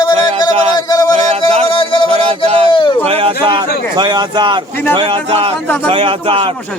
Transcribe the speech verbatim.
ছয় হাজার ছয় হাজার ছয় হাজার ছয় হাজার